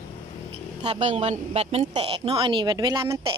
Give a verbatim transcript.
ถ้าเบิ่งมันบัดมันแตกเนาะอันนี้บัดเวลามันแตก